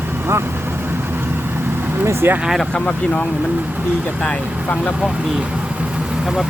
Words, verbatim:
เนาะไม่เสียหายหรอกคำว่าพี่น้องเนี่ยมันดีจะตายฟังแล้วเพราะดีคำว่า